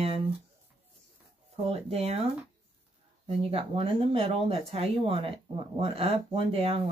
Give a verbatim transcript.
and pull it down. Then you got one in the middle. That's how you want it. One up, one down,